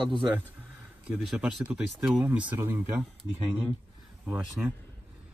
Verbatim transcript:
A do Z. Kiedyś, a patrzcie tutaj z tyłu, mister Olympia, Lichejnie, mm. właśnie.